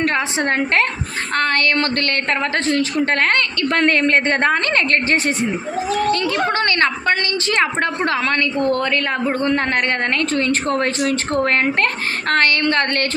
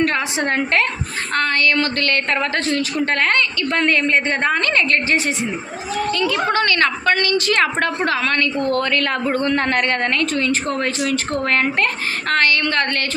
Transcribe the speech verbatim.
రాస్తుందంటే ఏమొద్దులే తర్వాత చూపించుకుంటాలే ఇబ్బంది ఏం లేదు కదా అని నెగ్లెక్ట్ చేసేసింది. ఇంక ఇప్పుడు నేను అప్పటి నుంచి అప్పుడప్పుడు అమ్మ నీకు ఓవర్ ఇలా బుడుగుంది అన్నారు కదనే చూయించుకోవే చూయించుకోవే అంటే ఏం కాదులే